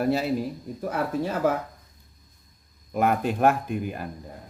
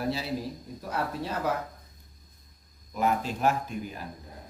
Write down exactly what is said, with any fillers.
ini itu artinya apa? Latihlah diri Anda.